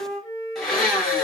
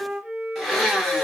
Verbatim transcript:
(no speech)